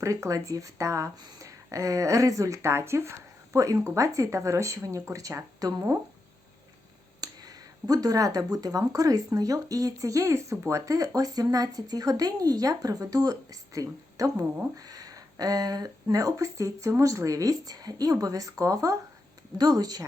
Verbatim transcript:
прикладів та результатів по інкубації та вирощуванню курчат. Тому буду рада бути вам корисною, і цієї суботи о сімнадцятій годині я проведу стрім. Тому не опустіть цю можливість і обов'язково долучайтеся.